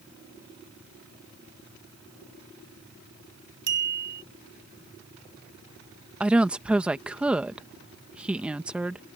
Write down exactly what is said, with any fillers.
I don't suppose I could, he answered.